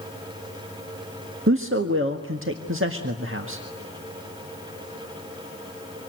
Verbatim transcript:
Whoso will can take possession of the house.